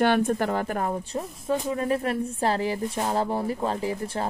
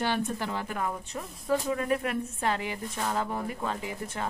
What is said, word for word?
Months తర్వాత రావచ్చు. So చూడండి ఫ్రెండ్స్, శారీ అయితే చాలా బాగుంది, క్వాలిటీ అయితే చాలా